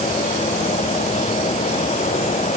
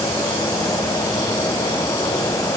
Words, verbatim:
(no speech)